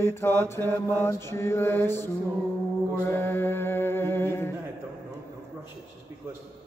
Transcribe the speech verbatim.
Itatem ancile sue. Even that, don't, don't, don't rush it, just because